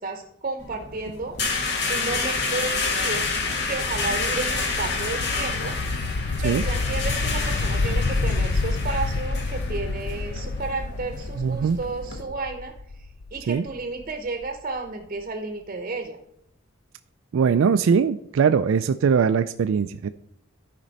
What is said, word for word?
estás compartiendo y no me puedes decir que ojalá dure un espacio de tiempo, pero sí. También es que una persona tiene que tener su espacio, que tiene su carácter, sus gustos, uh-huh. su vaina, y que sí. tu límite llega hasta donde empieza el límite de ella. Bueno, sí, claro, eso te lo da la experiencia.